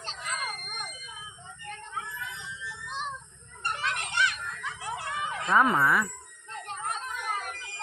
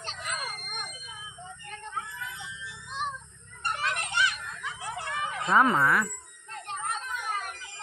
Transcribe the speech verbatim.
రామ్మా